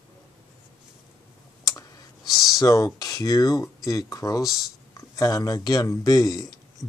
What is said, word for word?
So Q equals, and again B.